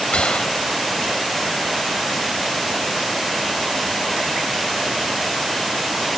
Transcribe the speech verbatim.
(no speech)